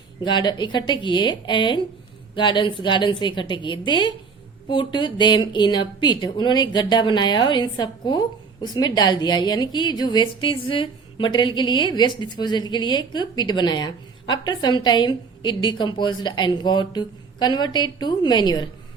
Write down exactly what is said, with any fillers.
Garden इकट्ठे किए and gardens garden से इकट्ठे किए। दे पुट देम इन अ पिट, उन्होंने एक गड्ढा बनाया और इन सबको उसमें डाल दिया, यानी कि जो वेस्टेज मटेरियल के लिए, वेस्ट डिस्पोजल के लिए एक पिट बनाया। After some time it decomposed and got converted to manure,